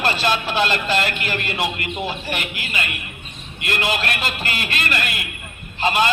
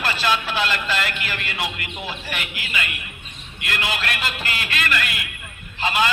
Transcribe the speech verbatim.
पश्चात पता लगता है कि अब ये नौकरी तो है ही नहीं, ये नौकरी तो थी ही नहीं। हमारे